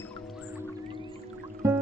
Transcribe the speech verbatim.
(no speech)